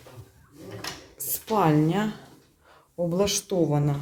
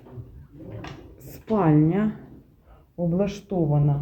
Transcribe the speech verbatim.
Спальня облаштована